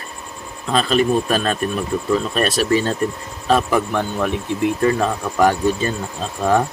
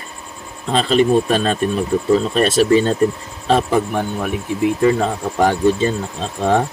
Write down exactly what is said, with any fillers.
nakakalimutan natin magtuturno. Kaya sabihin natin, ah, pag manual incubator, nakakapagod yan, nakaka